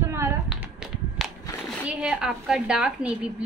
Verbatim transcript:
हमारा ये है आपका डार्क नेवी ब्लू।